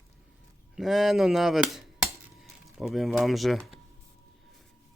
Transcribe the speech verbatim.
Nie, no nawet powiem wam, że